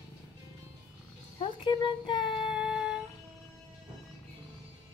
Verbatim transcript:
Oke, Blantan.